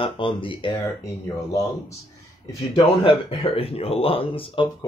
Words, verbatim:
on the air in your lungs. If you don't have air in your lungs, of